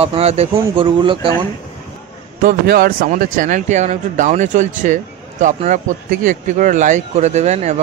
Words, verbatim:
আপনারা দেখুন গরুগুলো কেমন। তো ভিউয়ার্স, আমাদের চ্যানেলটি এখন একটু ডাউনে চলছে, তো আপনারা প্রত্যেকেই একটি করে লাইক করে দেবেন এবং